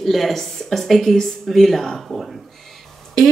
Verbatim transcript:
lesz az egész világon.